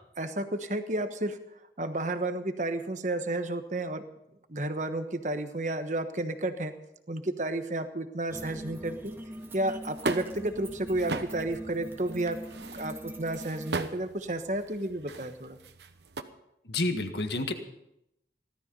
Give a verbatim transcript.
ऐसा कुछ है कि आप सिर्फ़ अ, बाहर वालों की तारीफ़ों से असहज होते हैं और घर वालों की तारीफ़ों या जो आपके निकट हैं, उनकी तारीफ़ें आपको इतना असहज नहीं करती? या आपको व्यक्तिगत रूप से कोई आपकी तारीफ़ करे तो भी आप आप उतना असहज नहीं होते? अगर कुछ ऐसा है तो ये भी बताएँ थोड़ा? जी, बिल्कुल, जिनके